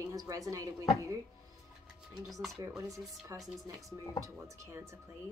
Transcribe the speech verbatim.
has resonated with you. Angels and Spirit, what is this person's next move towards Cancer, please?